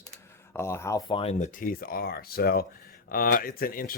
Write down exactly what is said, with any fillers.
uh, how fine the teeth are. So uh, it's an interesting